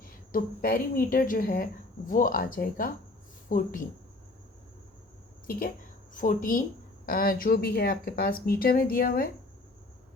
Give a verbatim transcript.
तो पेरीमीटर जो है वो आ जाएगा फोर्टीन। ठीक है, फोर्टीन जो भी है आपके पास मीटर में दिया हुआ है।